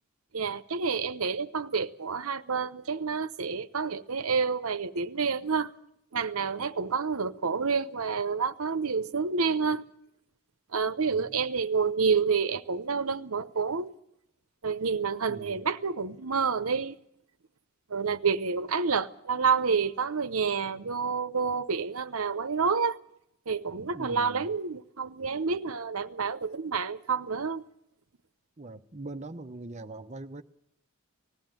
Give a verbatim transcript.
Yeah, chắc thì em nghĩ cái công việc của hai bên chắc nó sẽ có những cái ưu và nhược điểm riêng ha. Ngành nào thấy cũng có nỗi khổ riêng và nó có điều sướng riêng ha. Ờ, ví dụ như em thì ngồi nhiều thì em cũng đau lưng mỏi cổ, rồi nhìn màn hình thì mắt nó cũng mờ đi, rồi làm việc thì cũng áp lực, lâu lâu thì có người nhà vô vô viện mà quấy rối á, thì cũng rất là lo lắng, không dám biết là đảm bảo được tính mạng không nữa. Và bên đó mà người nhà vào quay quay